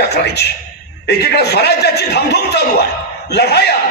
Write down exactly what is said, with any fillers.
करायची, एकीकडे स्वराज्याची धामधूम चालू आहे, लढाया